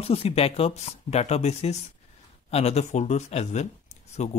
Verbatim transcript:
Also see backups, databases and other folders as well. So go